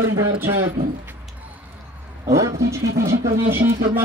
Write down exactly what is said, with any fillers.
Dárček. Loptičky, ty šikovnější, keď máš